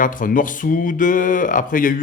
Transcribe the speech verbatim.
quatre Nord-Sud. Après, il y a eu